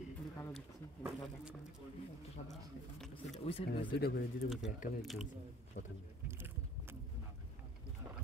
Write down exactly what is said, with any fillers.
কালো দিচ্ছি একটা সাদা ওই সাইড দুটো করে দুটো করে একটা প্রথমে